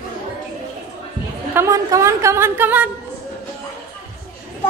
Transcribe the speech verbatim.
Come on, come on, come on, come on.